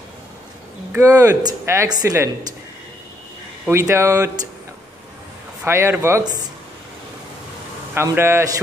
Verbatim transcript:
Good, excellent. Without fireworks, আমরা